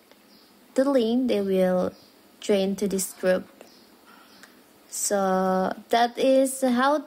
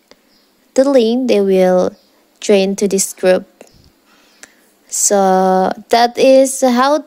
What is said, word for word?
the link they will join to this group. So that is how